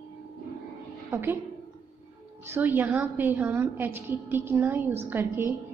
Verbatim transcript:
Okay. सो यहाँ पे हम एच की टिक ना यूज़ करके